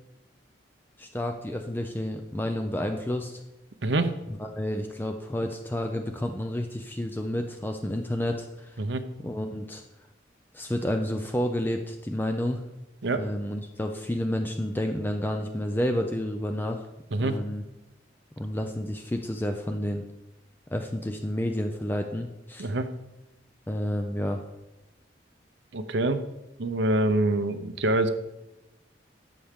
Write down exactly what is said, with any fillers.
stark die öffentliche Meinung beeinflusst, Mhm. weil ich glaube, heutzutage bekommt man richtig viel so mit aus dem Internet Mhm. und es wird einem so vorgelebt, die Meinung. Ja. Ähm, und ich glaube, viele Menschen denken dann gar nicht mehr selber darüber nach, Mhm. ähm, und lassen sich viel zu sehr von den öffentlichen Medien verleiten. Aha. Ähm, ja. Okay. Ähm, ja, also